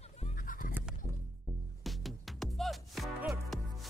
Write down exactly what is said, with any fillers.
Start. Good.